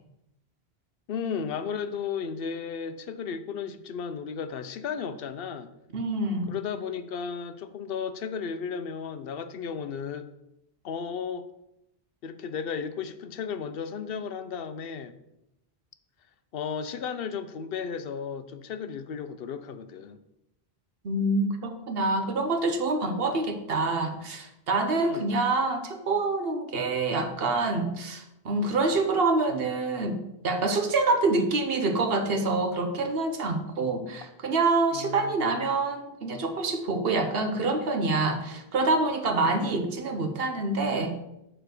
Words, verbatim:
음, 아무래도 이제 책을 읽고는 싶지만 우리가 다 시간이 없잖아. 음, 그러다 보니까 조금 더 책을 읽으려면 나 같은 경우는 어, 이렇게 내가 읽고 싶은 책을 먼저 선정을 한 다음에 어, 시간을 좀 분배해서 좀 책을 읽으려고 노력하거든. 음, 그렇구나. 그런 것도 좋은 방법이겠다. 나는 음, 그냥 책 보는 게 약간, 음, 그런 식으로 하면은 약간 숙제 같은 느낌이 들 것 같아서 그렇게는 하지 않고, 그냥 시간이 나면 그냥 조금씩 보고 약간 그런 편이야. 그러다 보니까 많이 읽지는 못하는데,